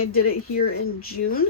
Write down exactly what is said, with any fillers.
I did it here in June.